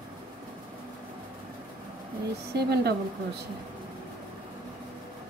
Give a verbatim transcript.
এই seven double crochet